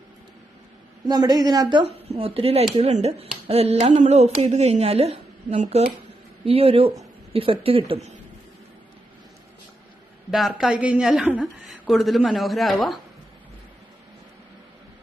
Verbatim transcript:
നമ്മുടെ ഇതിനകത്ത് ഒത്തിരി ലൈറ്റുകളുണ്ട്. അതെല്ലാം നമ്മൾ ഓഫ് ചെയ്ത് കഴിഞ്ഞാൽ നമുക്ക് ഈ ഒരു ഇഫക്റ്റ് കിട്ടും. ഡാർക്കായി കഴിഞ്ഞാലാണ് കൂടുതൽ മനോഹരമാവുക.